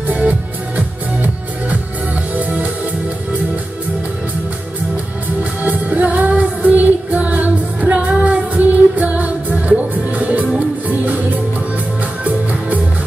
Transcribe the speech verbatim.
праздником, с праздником, добрые люди.